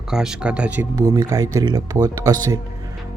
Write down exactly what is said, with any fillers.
आकाश, कदाचित भूमी काहीतरी लपवत असेल.